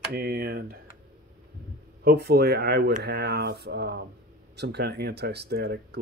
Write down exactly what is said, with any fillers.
and hopefully I would have um, some kind of anti-static